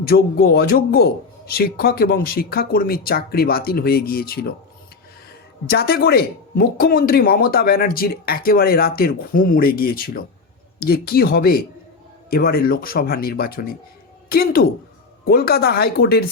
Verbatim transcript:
যোগ্য অযোগ্য শিক্ষক এবং শিক্ষাকর্মীর চাকরি বাতিল হয়ে গিয়েছিল, যাতে করে মুখ্যমন্ত্রী মমতা ব্যানার্জির একেবারে রাতের ঘুম উড়ে গিয়েছিল যে কি হবে এবারে লোকসভা নির্বাচনে। কিন্তু কলকাতা হাইকোর্টের